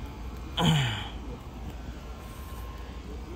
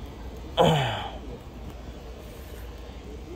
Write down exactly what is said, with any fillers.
(no speech)